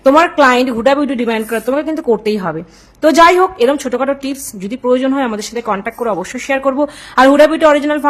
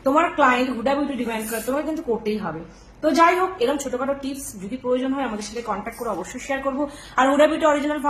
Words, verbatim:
তোমার client Hooda video demand করে, তোমাকে কিন্তু করতেই হবে। তো যাই হোক, এরকম ছোটখাটো টিপস যদি প্রয়োজন হয় আমাদের সাথে কন্ট্যাক্ট করে অবশ্যই শেয়ার করবো। আর হুডা ভিডিও অরিজিনাল